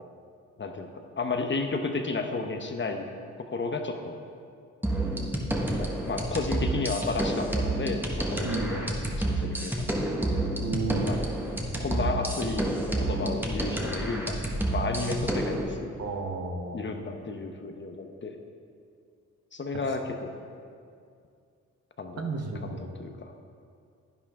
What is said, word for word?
なんていうんだ、あんまり婉曲的な表現しないところがちょっと、まあ、個人的には新しかったので、そのいいのをちょっと取り入れました。こんな熱い言葉を言う人がいるんだ、まあ、アニメと世界ですいるんだっていうふうに思って、それが結構感動、感動というか。